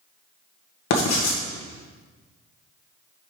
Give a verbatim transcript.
(no speech)